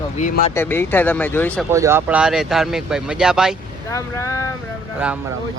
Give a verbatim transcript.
વી માટે બેઠા તમે જોઈ શકો છો આપણા આરે ધાર્મિક ભાઈ મજા ભાઈ રામ રામ રામ રામ રામ